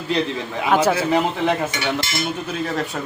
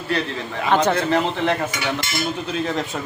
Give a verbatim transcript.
দিয়ে দিবেন ভাই। আমাদের মেমোতে লেখা আছে আমরা সুন্নত তরিকায় ব্যবসা